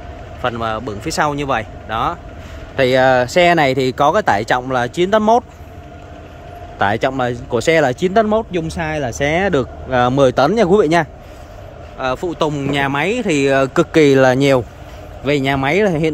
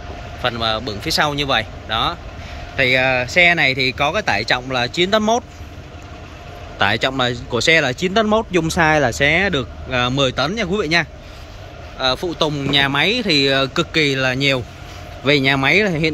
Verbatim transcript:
phần mà bửng phía sau như vậy. Đó. Thì uh, xe này thì có cái tải trọng là chín tấn mốt. Tải trọng là của xe là chín tấn mốt, dung size là sẽ được uh, mười tấn nha quý vị nha. uh, Phụ tùng nhà máy thì uh, cực kỳ là nhiều. Về nhà máy là hiện